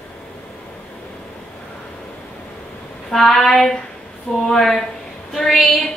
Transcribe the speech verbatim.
Five, four, three,